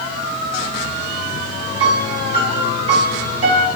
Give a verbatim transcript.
(no speech)